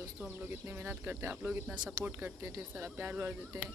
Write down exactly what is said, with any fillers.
दोस्तों हम लोग इतनी मेहनत करते हैं, आप लोग इतना सपोर्ट करते हैं, ढेर सारा प्यार व्यार देते हैं,